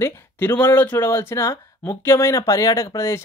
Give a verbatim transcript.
తిరుమలలో చూడవలసిన ముఖ్యమైన పర్యాటక ప్రదేశాలు